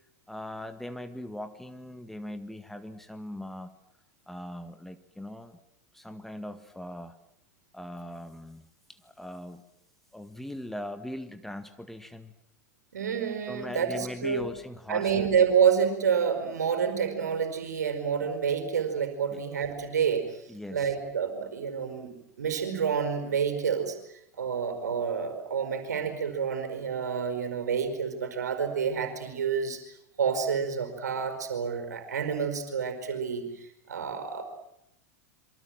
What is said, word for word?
Uh, they might be walking, they might be having some uh, uh, like you know some kind of uh, um, uh, a wheel uh, wheeled transportation. So Mm, may, that they is might be true. using I mean, horses. there wasn't uh, modern technology and modern vehicles like what Y- we have today, Yes. like uh, you know, mission-drawn vehicles or or or mechanical-drawn uh, you know vehicles, but rather they had to use horses or carts or uh, animals to actually uh,